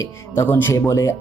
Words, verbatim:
তখন সে বলে,